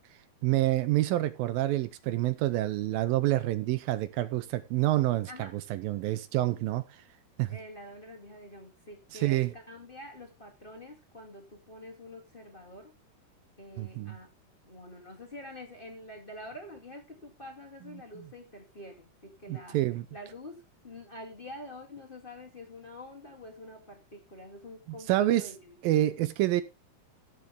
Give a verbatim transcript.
Me, me hizo recordar el experimento de la doble rendija de Carl Gustav. No, no es Carl Ajá, Gustav Jung, es Jung, ¿no? eh, la doble rendija de Young, sí, que él Sí. cambia los patrones cuando tú pones un observador eh, Ujú. a, bueno, no sé si eran ese, en la, de la doble rendija es que tú pasas eso y la luz se interfiere, ¿sí? Que la, Sí, la luz mm, al día de hoy no se sabe si es una onda o es una partícula, eso es un completo sabes, de... Eh, es que de